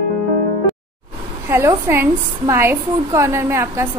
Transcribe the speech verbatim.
hello friends, my food corner में आपका